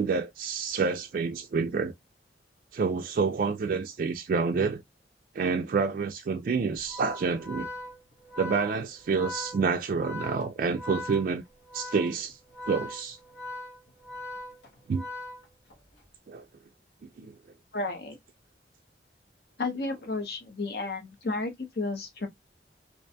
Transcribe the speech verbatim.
that stress fades quicker. So, so confidence stays grounded and progress continues gently. The balance feels natural now and fulfillment stays close. Right. As we approach the end, clarity feels